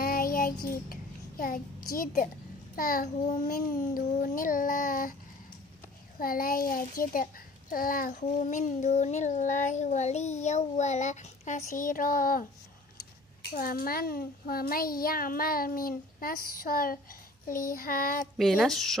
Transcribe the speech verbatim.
لا يجد يجد له من دون الله ولا يجد له من دون الله وليا ولا نصيرا ومن ومن يعمل من الصالحات